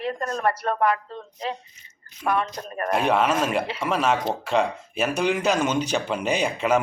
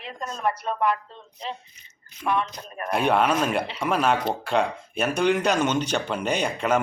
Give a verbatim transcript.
కీర్తనలు మధ్యలో పాడుతూ ఉంటే బాగుంటుంది కదా. అయ్యో ఆనందంగా అమ్మ నాకు ఒక్క ఎంత వింటే అంత ముందు చెప్పండి ఎక్కడ